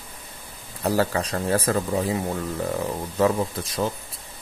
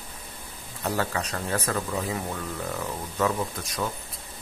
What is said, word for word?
قالك عشان ياسر ابراهيم والضربة بتتشاط